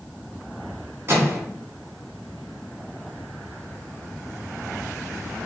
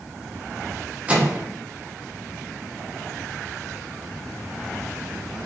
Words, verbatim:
(no speech)